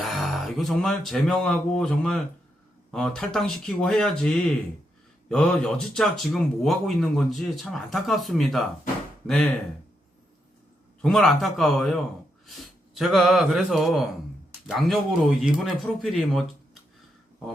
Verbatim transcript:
야, 이거 정말 제명하고 정말 어, 탈당시키고 해야지. 여, 여지짝 지금 뭐하고 있는 건지 참 안타깝습니다. 네. 정말 안타까워요. 제가 그래서 양력으로 이분의 프로필이 뭐